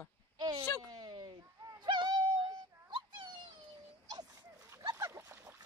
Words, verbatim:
Shoot!